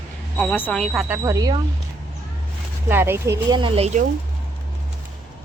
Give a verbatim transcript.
આમાં સણી ખાતર ભર્યો લારી થેલી ને લઈ જાઉં